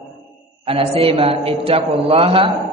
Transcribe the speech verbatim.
anasema ittaqullaha